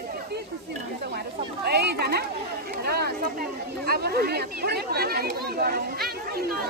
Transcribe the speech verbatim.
सबैजना र सब अब हामी यहाँ